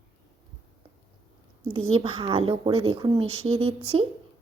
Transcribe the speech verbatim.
দিয়ে ভালো করে দেখুন মিশিয়ে দিচ্ছি।